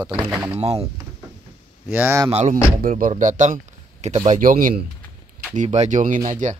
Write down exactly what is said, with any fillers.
teman-teman mau ya maklum mobil baru datang, kita bajongin, dibajongin aja.